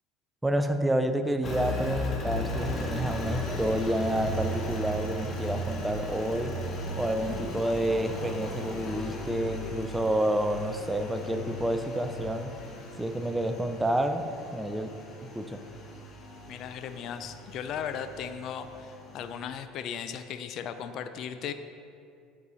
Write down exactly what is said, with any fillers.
Bueno, Santiago, yo te quería preguntar si es que tienes alguna historia particular que me quieras contar hoy o algún tipo de experiencia que viviste, incluso, no sé, cualquier tipo de situación. Si es que me querés contar, mira, yo escucho. Mira, Jeremías, yo la verdad tengo algunas experiencias que quisiera compartirte